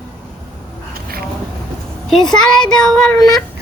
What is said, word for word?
হিসাবে দেওয়া পারবো না।